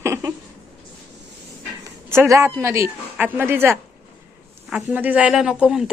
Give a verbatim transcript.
चल जा आतमध्ये, आतमध्ये जा, आतमध्ये जायला नको म्हणते.